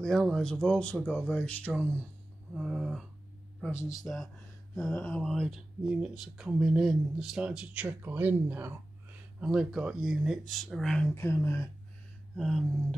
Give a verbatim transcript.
The Allies have also got a very strong uh, presence there. Uh, Allied units are coming in, they're starting to trickle in now, and they've got units around Cannae and